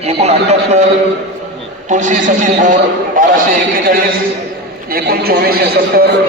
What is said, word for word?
एकूण अठ्याहत्तर, तुलसी सचिन भोर बाराशे एक्केचाळीस, एकूण चोवीसशे सत्तर.